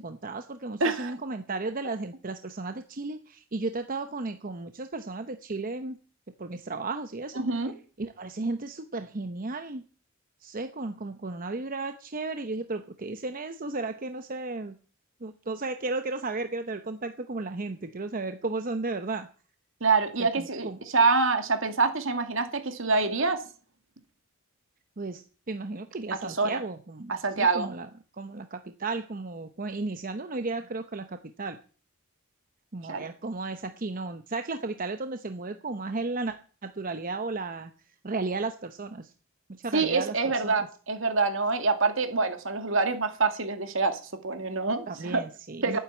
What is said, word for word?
encontrados porque muchos tienen comentarios de las, de las personas de Chile y yo he tratado con, con muchas personas de Chile por mis trabajos y eso. Uh-huh. Y me parece gente súper genial. No sé, con, con, con una vibra chévere. Y yo dije, ¿pero por qué dicen eso? ¿Será que no sé? No, no sé, quiero, quiero saber, quiero tener contacto con la gente, quiero saber cómo son de verdad. Claro, ¿y a qué, ya, ya pensaste, ya imaginaste a qué ciudad irías? Pues me imagino que iría a, a Santiago. Como, a Santiago. Sí, como, la, como la capital, como, como iniciando no iría creo que a la capital. Como claro. A ver cómo es aquí, ¿no? ¿Sabes que las capitales donde se mueve como más en la naturalidad o la realidad de las personas? Mucha sí, es, es verdad, es verdad, ¿no? Y aparte, bueno, son los lugares más fáciles de llegar, se supone, ¿no? También, sí. Pero